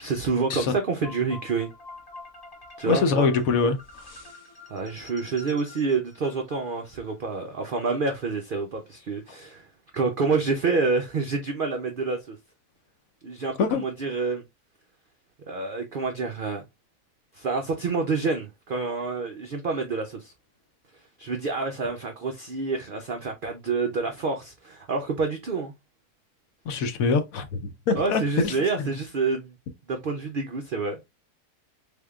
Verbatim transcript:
C'est souvent comme ça, ça qu'on fait du riz curry. Tu ouais, vois ça c'est vrai avec du poulet, ouais. Ah, je, je faisais aussi euh, de temps en temps hein, ces repas. Enfin, ma mère faisait ces repas parce que quand, quand moi j'ai fait, euh, j'ai du mal à mettre de la sauce. J'ai un peu, Ah, comment dire, euh, euh, comment dire, euh, c'est un sentiment de gêne quand euh, j'aime pas mettre de la sauce. Je me dis, ah ouais, ça va me faire grossir, ah, ça va me faire perdre de, de la force. Alors que pas du tout, hein. c'est juste meilleur. Ouais, c'est juste meilleur, c'est juste euh, d'un point de vue des goûts, c'est vrai.